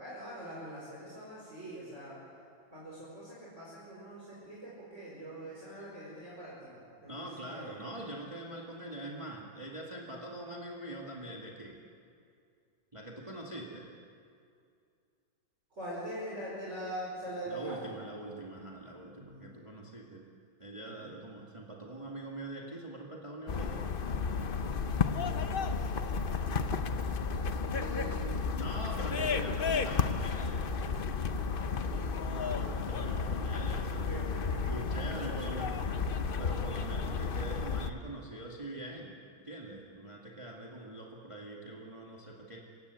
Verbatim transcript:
Bueno, bueno, las relaciones son así, o sea, cuando son cosas que pasan que uno no se explica, porque yo, esa no es la que yo tenía para ti. No, claro, no, yo no quedé mal con ella, es más, ella se empató con un amigo mío también de aquí, la que tú conociste. ¿Cuál de la de la sala de La última, la última, ajá, la última que tú conociste. Ella como, se empató con un amigo mío de aquí, se fue a Estados Unidos. ¡Vamos, señor! No, pero sí, sí. Bien, ¿entiendes? No me vas a quedar de un loco por ahí que uno no sepa qué.